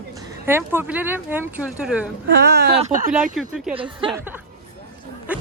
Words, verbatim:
Hem popülerim hem kültürüm. Ha, popüler kültür keresi.